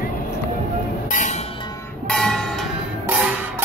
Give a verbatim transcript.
(no speech)